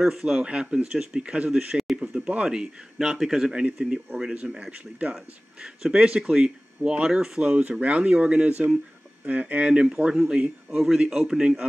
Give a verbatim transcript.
flow happens just because of the shape of the body, not because of anything the organism actually does. So basically, water flows around the organism uh, and importantly over the opening of